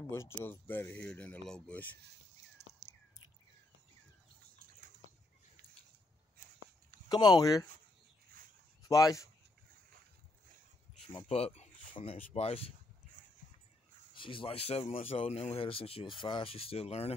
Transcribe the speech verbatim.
bush does better here than the low bush. Come on here, Spice. It's my pup. Her name's Spice. She's like seven months old now. We had her since she was five. She's still learning.